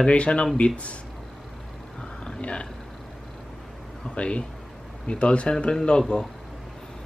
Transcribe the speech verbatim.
Lagay siya ng bits. Ayan. Okay. Dito all center yung logo.